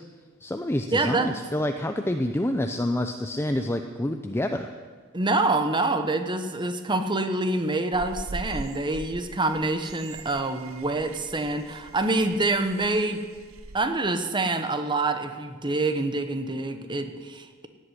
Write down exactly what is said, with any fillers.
some of these designs yeah, feel like, how could they be doing this unless the sand is like glued together? No, no, they just is completely made out of sand. They use combination of wet sand. I mean, they're made under the sand a lot. If you dig and dig and dig, it